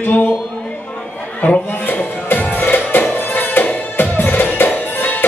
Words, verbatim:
Roman